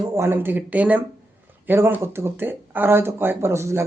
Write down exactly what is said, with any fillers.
One M থেকে ten M এরকম করতে করতে আর হয়তো কয়েকবার ওষুধ লাগবে।